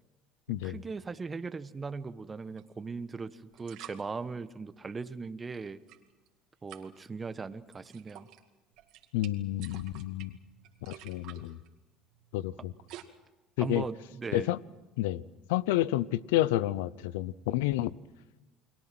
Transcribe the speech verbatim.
네. 크게 사실 해결해 준다는 것보다는 그냥 고민 들어주고 제 마음을 좀 더 달래주는 게 더 중요하지 않을까 싶네요. 음, 맞아요, 맞아요. 저도 그렇고. 그게 한번 제 네. 성, 네, 성격이 좀 빗대어서 그런 것 같아요. 저는 고민,